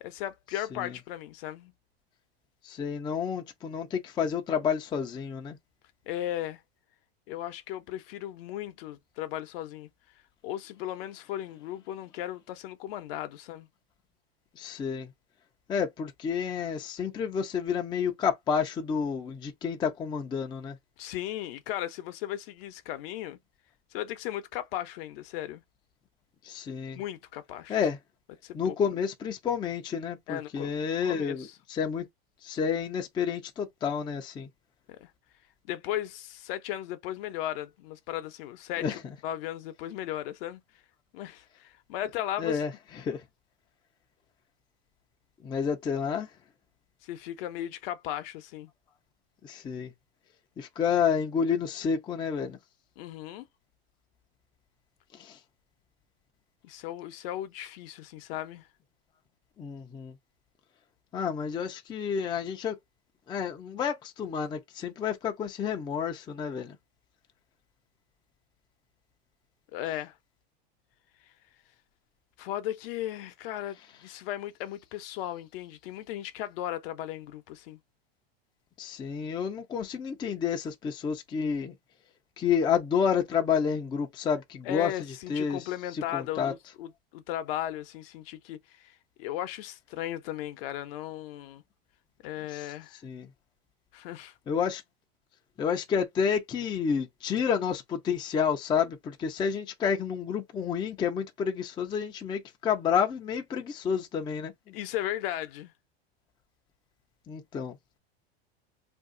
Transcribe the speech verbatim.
Essa é a pior Sim. parte pra mim, sabe? Sim, não, tipo, não ter que fazer o trabalho sozinho, né? É, eu acho que eu prefiro muito trabalho sozinho. Ou se pelo menos for em grupo, eu não quero estar sendo comandado, sabe? Sim. É, porque sempre você vira meio capacho do, de quem tá comandando, né? Sim, e cara, se você vai seguir esse caminho, você vai ter que ser muito capacho ainda, sério. Sim. Muito capacho. É, Vai ser no pouco. começo principalmente, né? É, no, co- no Porque começo. você é muito, você é inexperiente total, né? Assim. É. Depois, sete anos depois melhora. Umas paradas assim, sete, nove anos depois melhora, sabe? Mas, mas até lá você, É, mas até lá, você fica meio de capacho, assim. sim. E ficar engolindo seco, né, velho? Uhum. Isso é o, isso é o difícil, assim, sabe? Uhum. Ah, mas eu acho que a gente já, é, não vai acostumar, né? Que sempre vai ficar com esse remorso, né, velho? É. Foda que, cara, isso vai muito, é muito pessoal, entende? Tem muita gente que adora trabalhar em grupo, assim. Sim, eu não consigo entender essas pessoas que, que adoram trabalhar em grupo, sabe? Que É, gosta se de sentir ter esse complementada o, contato. o, o trabalho, assim, sentir que. Eu acho estranho também, cara. Não. É. Sim. Eu acho, eu acho que até que tira nosso potencial, sabe? Porque se a gente cair num grupo ruim, que é muito preguiçoso, a gente meio que fica bravo e meio preguiçoso também, né? Isso é verdade. Então.